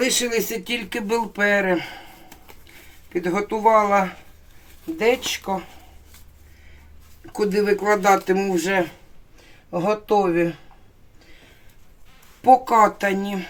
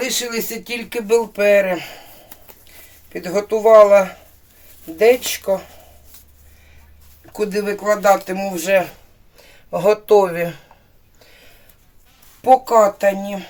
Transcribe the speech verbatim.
Залишилися тільки белпери. Підготувала дечко, куди викладатиму вже готові, покатані